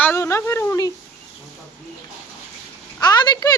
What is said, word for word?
ਆ ਦੋ ਨਾ ਫਿਰ ਹੁਣੀ ਆ ਦੇਖੋ